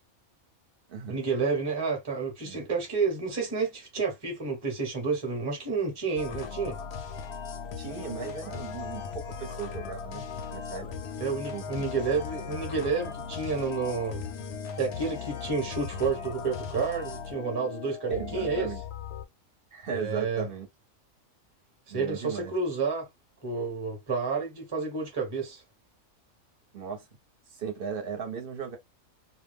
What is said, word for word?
O Nigue Eleven, né? Ah, tá. Eu, preciso, eu acho que. Não sei se nem tinha FIFA no PlayStation dois, se eu não me engano. Acho que não tinha ainda, né? Tinha. Tinha, mas era um, pouca pessoa que jogava, né? Nessa época. É, o Nigue Eleven, o Nigue Eleven que tinha no, no. É aquele que tinha o chute forte do Roberto Carlos, tinha o Ronaldo, os dois carequinhos, é esse? É, exatamente. Seria só você cruzar pro, pra área e de fazer gol de cabeça. Nossa, sempre era, era a mesma jogada.